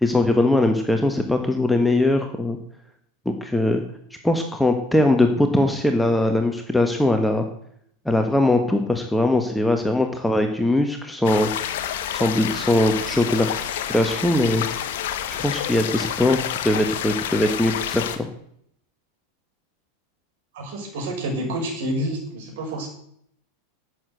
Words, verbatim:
les environnements à la musculation, c'est pas toujours les meilleurs. euh, Donc, euh, je pense qu'en termes de potentiel, la, la musculation, elle a, elle a vraiment tout parce que vraiment, c'est ouais, c'est vraiment le travail du muscle sans, sans, sans toujours de l'articulation, mais je pense qu'il y a des sports qui peuvent être, qui peuvent être mieux pour certains. Après, c'est pour ça qu'il y a des coachs qui existent, mais c'est pas forcément